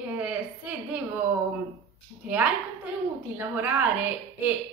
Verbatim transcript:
Eh, se devo creare contenuti, lavorare e